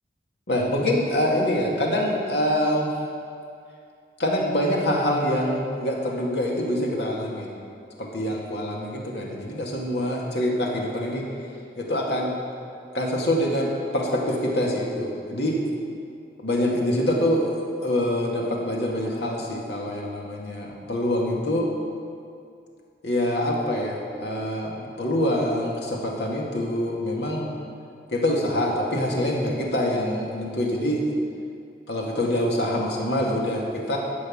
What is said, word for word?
Nah mungkin, eee, ini ya kadang, mmm, kadang banyak hal-hal yang nggak terduga itu biasanya kita alamin, seperti yang aku alami gitu kan ya. Jadi nggak semua cerita kehidupan ini, itu akan akan sesuai dengan perspektif kita sih itu. Jadi, banyak di situ tuh, eee, dapat belajar banyak hal sih kalau yang namanya peluang itu ya apa ya, eee, peluang, kesempatan itu memang kita usaha tapi hasilnya bukan kita yang nentuin. Jadi, kalau kita udah usaha maksimal, ya udah kita